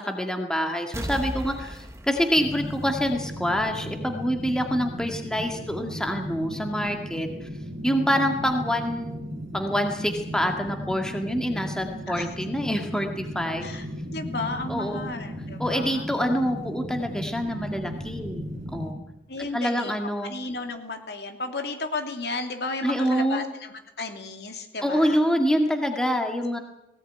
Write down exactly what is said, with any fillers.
kabilang bahay. So sabi ko nga kasi favorite ko kasi ang squash, eh, 'pag bumibili ako ng per slice doon sa ano, sa market, yung parang pang one pang one sixth pa ata na portion yun, eh, nasa forty na, eh, forty five. 'Di ba, ang Oo. mahal, 'di Oh, eh, ba? dito ano, buo talaga siya na malalaki. Oh, so Ayun talagang galing, ano pampalinaw ng mata yan. Paborito ko din yan, 'di ba may ay, mga kalabasa oh. na matatamis, 'di Oo, ba? yun, yun talaga yung